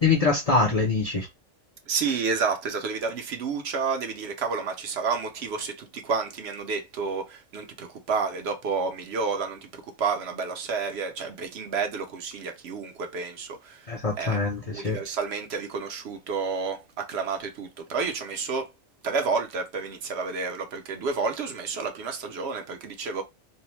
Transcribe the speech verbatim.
Devi trustarle, dici. Sì, esatto, esatto, devi dargli fiducia, devi dire cavolo, ma ci sarà un motivo se tutti quanti mi hanno detto non ti preoccupare, dopo migliora, non ti preoccupare, è una bella serie, cioè Breaking Bad lo consiglia a chiunque, penso, è Esattamente, sì. universalmente riconosciuto, acclamato e tutto, però io ci ho messo tre volte per iniziare a vederlo, perché due volte ho smesso alla prima stagione, perché dicevo